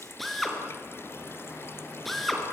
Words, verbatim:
(no speech)